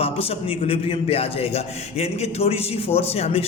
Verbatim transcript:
वापस अपनी इक्विलिब्रियम पे आ जाएगा, यानी कि थोड़ी सी फोर्स से हम